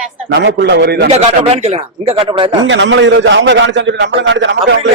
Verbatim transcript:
நமக்குள்ள ஒரு இங்க காட்டப்படாதுன்னு கேளுங்க. இங்க காட்டப்படாது. இங்க நம்மள இருபது அவங்க காணிச்சான்னு சொல்லி நம்மளும் காணிச்சா நமக்கு